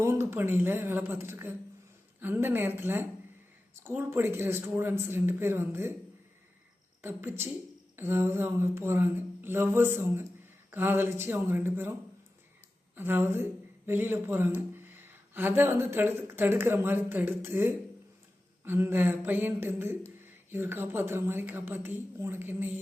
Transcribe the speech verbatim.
ரோந்து பணியில் வேலை பார்த்துட்ருக்கார். அந்த நேரத்தில் ஸ்கூல் படிக்கிற ஸ்டூடெண்ட்ஸ் ரெண்டு பேர் வந்து தப்பிச்சு, அதாவது அவங்க போகிறாங்க, லவ்வர்ஸ், அவங்க காதலிச்சு அவங்க ரெண்டு பேரும் அதாவது வெளியில் போகிறாங்க. அதை வந்து தடுத்து தடுக்கிற மாதிரி தடுத்து அந்த பையன்கிட்டேருந்து இவர் காப்பாற்றுற மாதிரி காப்பாற்றி, உனக்கு என்ன